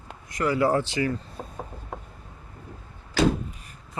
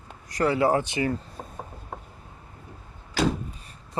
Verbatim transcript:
Şöyle açayım.